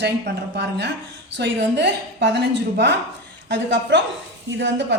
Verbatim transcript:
Join பண்ணுறேன் பாருங்கள். So இது வந்து பதினஞ்சு ரூபா. அதுக்கப்புறம் இது வந்து